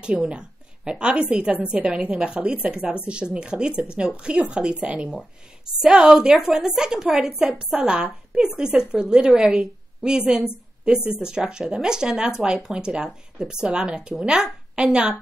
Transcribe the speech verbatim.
kiuna. Right? Obviously, it doesn't say there anything about chalitza, because obviously she doesn't need chalitza. There's no chiyuv chalitza anymore. So, therefore, in the second part, it said psala. Basically says for literary reasons, this is the structure of the Mishnah, and that's why I pointed out the psala min hakuna and not